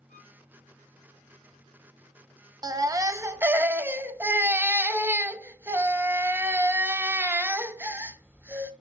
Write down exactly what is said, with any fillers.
(no speech)